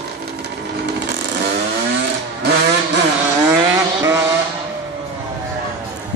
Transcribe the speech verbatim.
(no speech)